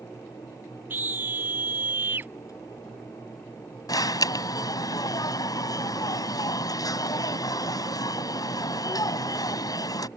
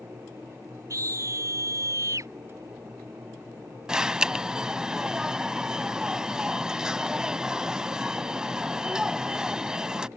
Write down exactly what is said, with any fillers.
(no speech)